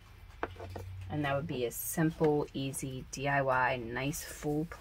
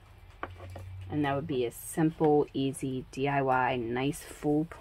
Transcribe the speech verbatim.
And that would be a simple, easy D I Y, nice full